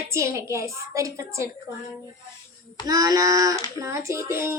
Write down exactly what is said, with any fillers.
പച്ചയില്ല gas ഒരു പച്ച എടുക്കുവാണ് നാനാ നാ ചെയ്തേ